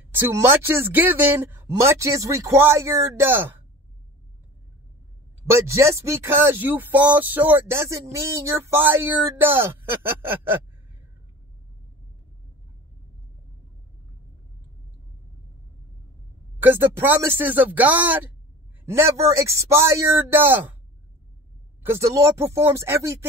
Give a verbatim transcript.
Too much is given, much is required. But just because you fall short doesn't mean you're fired. Because the promises of God never expired. Because the Lord performs everything.